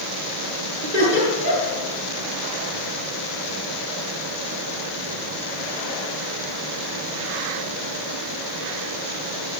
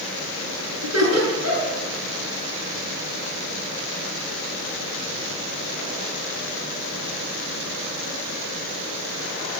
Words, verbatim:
(no speech)